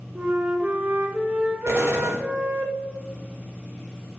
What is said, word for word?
(no speech)